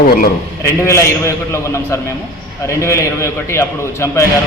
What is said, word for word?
ఉన్నారు రెండు వేల ఇరవై ఒకటిలో ఉన్నాం సార్ మేము రెండు వేల ఇరవై ఒకటి అప్పుడు చంపయ్య గారు